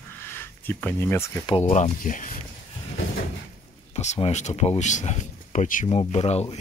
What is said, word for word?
типа немецкой полурамки. Посмотрим, что получится. Почему брал